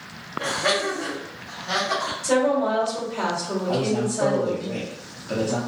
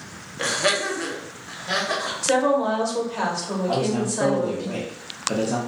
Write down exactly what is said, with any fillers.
Several miles were passed when we came inside of the. But it's not